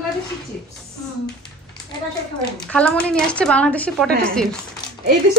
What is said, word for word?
Bangladeshi chips. খালামণি নিয়ে আসছে বাংলাদেশি পটেটো চিপস। এই